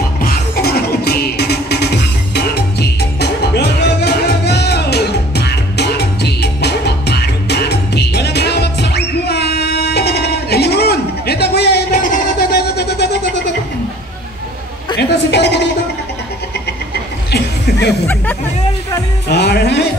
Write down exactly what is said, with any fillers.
Ito si Tati dito. Alright.